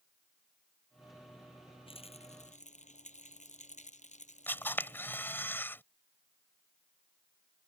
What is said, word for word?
(no speech)